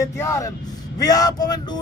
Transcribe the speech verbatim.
tiaren. Vi har på en